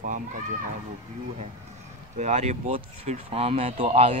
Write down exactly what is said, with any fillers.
Farm का जो है वो व्यू है। तो यार ये बहुत फिट फार्म है। तो आगे